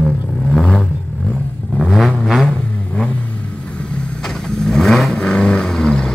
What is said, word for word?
(no speech)